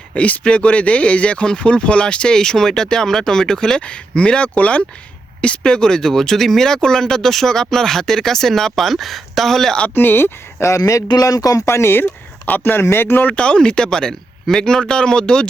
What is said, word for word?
Spray করে দেই। এই যে এখন ফুল ফল আসছে, এই সময়টাতে আমরা টমেটো খেলে মিরাকোলান স্প্রে করে দেবো। যদি মিরাকোলানটা দর্শক আপনার হাতের কাছে না পান, তাহলে আপনি ম্যাকডোনাল্ড কোম্পানির আপনার ম্যাগনলটাও নিতে পারেন। ম্যাগনলটার মধ্যেও